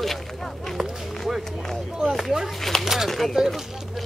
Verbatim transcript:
Hola, señor.